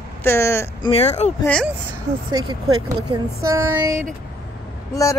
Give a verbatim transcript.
The mirror opens. Let's take a quick look inside. Letter